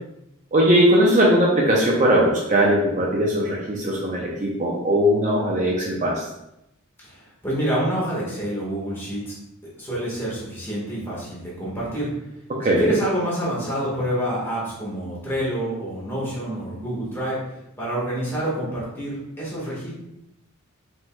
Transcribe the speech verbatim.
Oye, ¿y conoces alguna aplicación para buscar y compartir esos registros con el equipo o una hoja de Excel basta? Pues mira, una hoja de Excel o Google Sheets eh, suele ser suficiente y fácil de compartir. Ok, Si quieres algo más avanzado, prueba apps como Trello o Notion o Google Drive para organizar o compartir esos registros.